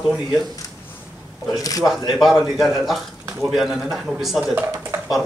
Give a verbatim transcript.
وعجبتني واحد العبارة اللي قالها الأخ، هو بأننا نحن بصدد